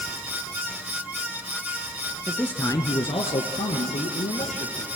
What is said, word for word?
At this time, he was also prominently in the lecture club.